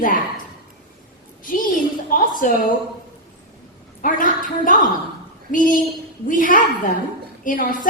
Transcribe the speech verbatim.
that. Genes also are not turned on, meaning we have them in our cells.